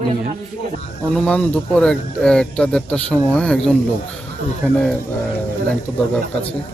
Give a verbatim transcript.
নিয়ে অনুমান দুপুর একটা দেড়টার সময় একজন লোক এখানে ল্যাংটো দরগার কাছে